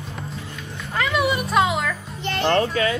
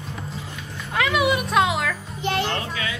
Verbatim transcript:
I'm a little taller. Yeah. Okay.